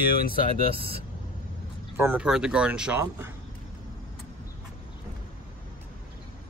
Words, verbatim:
You inside this former part of the garden shop.